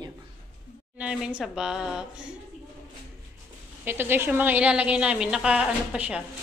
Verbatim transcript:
Namin sa box. Ito guys yung mga ilalagay namin. Naka ano pa siya.